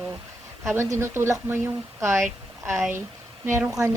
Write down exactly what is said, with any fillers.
So, habang tinutulak mo yung cart ay meron ka